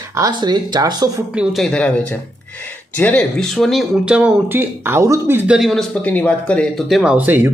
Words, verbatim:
આશરે ચારસો ફૂટની ઊંચાઈ ધરાવે છે। જ્યારે વિશ્વની ઊંચામાં ઊંચી આવૃત બીજધારી વનસ્પતિની વાત કરીએ તો તેમાં આવશે